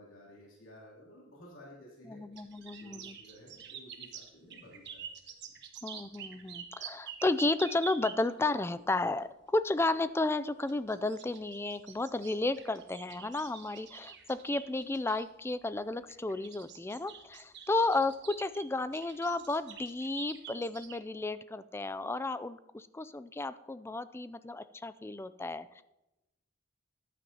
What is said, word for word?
जा रहे हैं, एसीआर मतलब बहुत सारी जैसे हुँ, हैं, हुँ, हुँ, हुँ, हुँ, हुँ, हुँ। जो है तो उसी हिसाब से जो बदलता है। हुँ, हुँ, हुँ। तो ये तो चलो बदलता रहता है। कुछ गाने तो हैं जो कभी बदलते नहीं हैं, एक बहुत रिलेट करते हैं, है ना? हमारी सबकी अपनी की लाइफ़ की एक अलग-अलग स्टोरीज़ होती है ना? तो अ, कुछ ऐसे गाने हैं जो आप बहुत डीप लेवल में रिलेट करते हैं और अ, उन उसको सुन के आपको बहुत ही मतलब अच्छा फ़ील होता है।